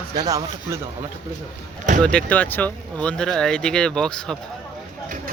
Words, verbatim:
দাদা আমারটা খুলে দাও, আমারটা খুলে দাও। তো দেখতে পাচ্ছ বন্ধুরা এইদিকে বক্স সব